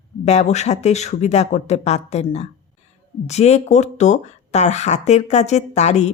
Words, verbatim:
ব্যবসাতে সুবিধা করতে পারতেন না। যে করত তার হাতের কাজের তারিফ